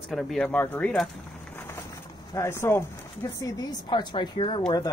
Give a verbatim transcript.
It's going to be a margarita. Uh, so you can see these parts right here where the